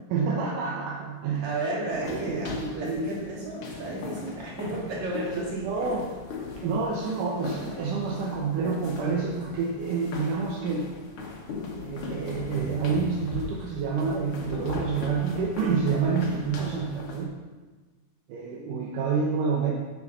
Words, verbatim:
A ver, es que platiquen de eso, está difícil. Pero bueno, yo sí. No, no, eso no, eso no es tan complejo como parece, porque eh, digamos que eh, eh, hay un instituto que se llama, el Instituto Nacional, que se llama el Instituto Santa Fe, eh, ubicado en Nuevo México.